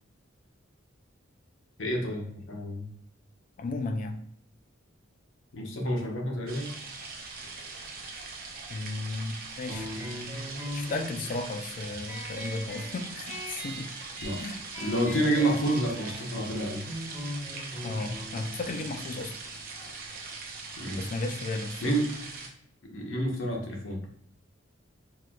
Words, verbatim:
في ايه طيب مش عارف. عموما يعني. مصطفى مشرفة تقريبا. مم، ماشي. مش متأكد الصراحة بس آه، تقريبا هو. لا، لو قلت لي نجيب محفوظ لا مصطفى عبد العزيز. اه انا كنت فاكر جيب محفوظ اصلا، بس ما جاش في بالي. مين؟ مين مخترع التليفون؟